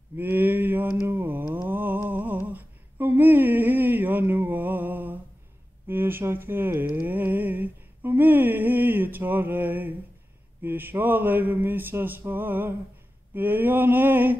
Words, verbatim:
מינוח ומינוח משקט ומייטרף משלב ומששכר ביוני